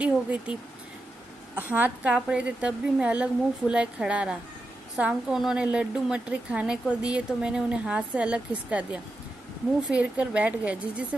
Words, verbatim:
हो गई थी, हाथ कांप रहे थे, तब भी मैं अलग मुंह फुलाए खड़ा रहा। शाम को उन्होंने लड्डू मटरी खाने को दिए तो मैंने उन्हें हाथ से अलग खिसका दिया, मुंह फेर कर बैठ गया। जीजी से